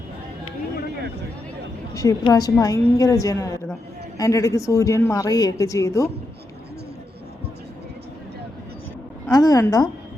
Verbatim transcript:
പക്ഷേ ഇപ്രാവശ്യം ഭയങ്കര ജനമായിരുന്നു. അതിൻ്റെ ഇടയ്ക്ക് സൂര്യൻ മറയുകയൊക്കെ ചെയ്തു. അത് കണ്ടോ?